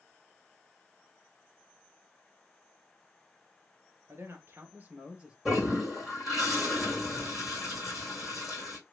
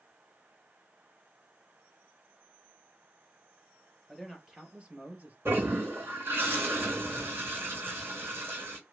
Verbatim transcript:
Are there not countless modes of